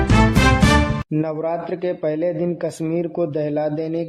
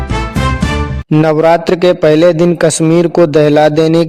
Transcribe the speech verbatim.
नवरात्र के पहले दिन कश्मीर को दहला देने